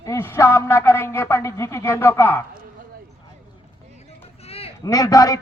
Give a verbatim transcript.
इस सामना करेंगे पंडित जी की गेंदों का। निर्धारित